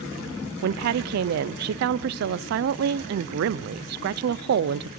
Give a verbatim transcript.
When Patty came in, she found Priscilla silently and grimly scratching a hole into the